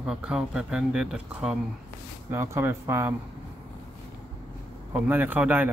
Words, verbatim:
ก็เข้าไป แพลนเดท ดอท คอม แล้วเข้าไปฟาร์มผมน่าจะเข้าได้แล้ว